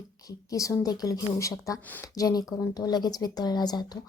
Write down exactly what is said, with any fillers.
किसून देखील घेऊ शकता, जेणेकरून तो लगेच वितळला जातो